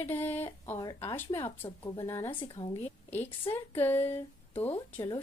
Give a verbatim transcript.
है और आज मैं आप सबको बनाना सिखाऊंगी एक सर्कल। तो चलो